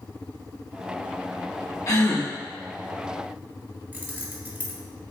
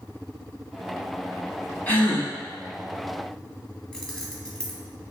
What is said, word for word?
(no speech)